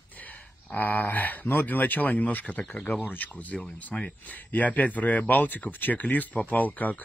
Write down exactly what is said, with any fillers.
А, но для начала немножко так оговорочку сделаем. Смотри, я опять в Рея Балтика в чек-лист попал как